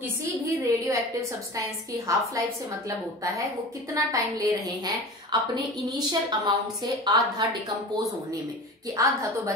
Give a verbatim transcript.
किसी भी radio active substance की हाफ लाइफ से मतलब होता है वो कितना टाइम ले रहे हैं अपने इनिशियल अमाउंट से आधा डिकम्पोज होने में, कि आधा तो